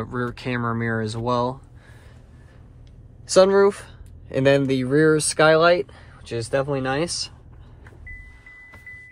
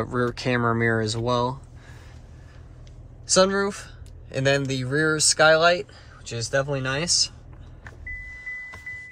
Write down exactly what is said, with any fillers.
rear camera mirror as well. Sunroof, and then the rear skylight, which is definitely nice.